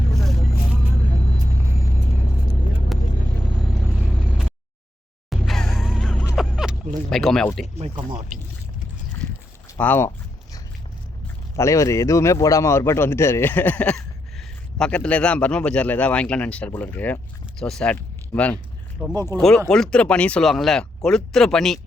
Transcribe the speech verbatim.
மைக்கோமே அவுட்டி மைக்கோமே அவுட்டி பாவம் தலைவர் எதுவுமே போடாமல் அவர் பாட்டு வந்துட்டார். பக்கத்தில் தான் பர்மா பஜாரில் ஏதாவது வாங்கிக்கலாம்னு நினச்சிட்டார் போல இருக்குது. ஸோ சேட் பாருங்க, ரொம்ப கொளுத்துற பனின்னு சொல்லுவாங்கள்ல, கொளுத்துற பனி.